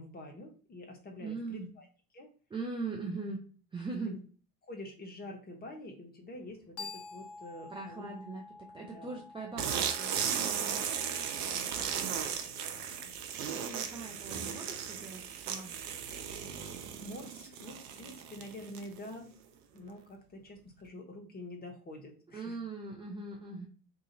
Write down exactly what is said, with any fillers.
в баню и оставляют в М. предбаннике. М, Ты мгм. ходишь из жаркой бани, и у тебя есть вот этот вот, э, Прохладный холодный напиток. Это да. тоже твоя бабушка делала? Или сама этого не можешь сделать сама? Морс, ну, в принципе, наверное, да, но как-то, честно скажу, руки не доходят. М, мгм, мгм.